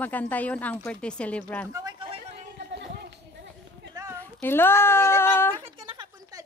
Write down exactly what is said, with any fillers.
Maganda yun ang birthday celebrant. Hello! Bakit ka nakapunta